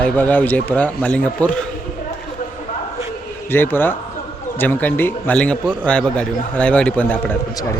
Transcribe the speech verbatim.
ರಾಯಬಾಗ, ವಿಜಯಪುರ, ಮಲ್ಲಿಂಗಪುರ, ವಿಜಯಪುರ, ಜಮಖಂಡಿ, ಮಲ್ಲಿಂಗಪುर, रायबाग गाड़ी रायबाग डिपो आपड़ा गाड़ी